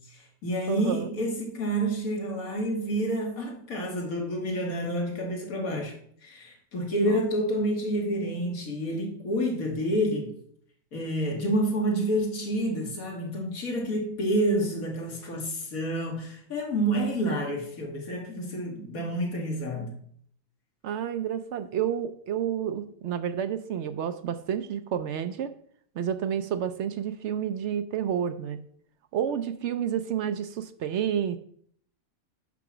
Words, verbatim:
E aí, Aham. esse cara chega lá e vira a casa do, do milionário lá de cabeça para baixo. Porque ele era Nossa. totalmente irreverente e ele cuida dele é, de uma forma divertida, sabe? Então tira aquele peso daquela situação. É, mu- é hilário o filme, certo? Você dá muita risada. Ah, engraçado. Eu, eu, na verdade, assim, eu gosto bastante de comédia, mas eu também sou bastante de filme de terror, né? Ou de filmes, assim, mais de suspense.